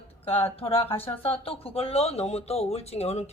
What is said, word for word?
돌아가셔서 또 그걸로 너무 또 우울증이 오는